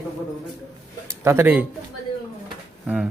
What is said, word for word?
তাড়াতাড়ি। হ্যাঁ